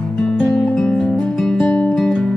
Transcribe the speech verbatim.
(no speech)